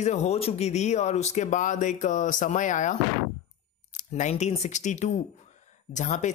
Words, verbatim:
चीज़ें हो चुकी थी और उसके बाद एक समय आया नाइनटीन सिक्सटी टू जहाँ पे